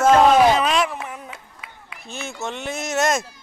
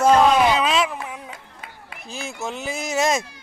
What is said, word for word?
কি করলি রে?